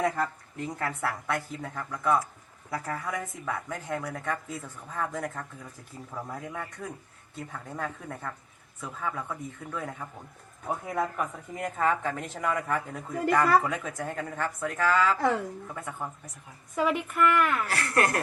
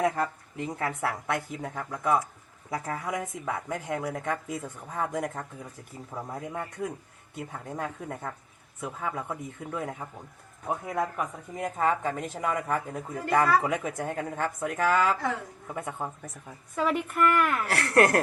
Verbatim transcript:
นะครับลิงก์การสั่งใต้คลิปนะครับแล้วก็ราคาห้าร้อยห้าสิบบาทไม่แพงเลยนะครับดีต่อสุขภาพด้วยนะครับคือเราจะกินผลไม้ได้มากขึ้นกินผักได้มากขึ้นนะครับสุขภาพเราก็ดีขึ้นด้วยนะครับผมโอเคลาไปก่อนสำหรับคลิปนี้นะครับกับมินิชแนลนะครับอย่าลืมกดติดตามกดไลค์กดแชร์ให้กันด้วยนะครับสวัสดีครับเออเขาไปสักคนเขาไปสักคนสวัสดีค่ะ